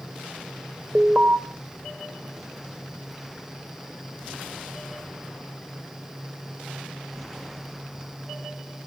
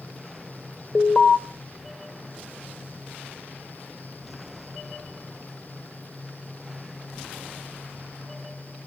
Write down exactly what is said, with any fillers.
(no speech)